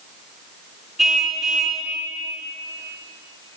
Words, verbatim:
(no speech)